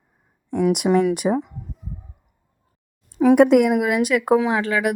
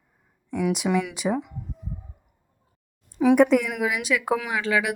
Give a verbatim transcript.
ఇంచుమించు. ఇంకా దీని గురించి ఎక్కువ మాట్లాడొద్దు.